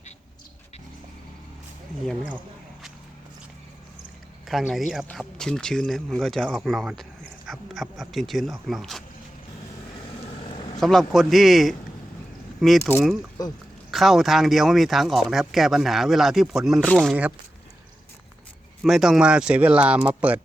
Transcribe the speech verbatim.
ยังไม่ออกข้างไหนที่อับอับชื้นชื้นเนี่ยมันก็จะออกหนอนอับอับอับชื้นชื้นออกหนอนสำหรับคนที่มีถุงเข้าทางเดียวไม่มีทางออกนะครับแก้ปัญหาเวลาที่ผลมันร่วงนี้ครับไม่ต้องมาเสียเวลามาเปิด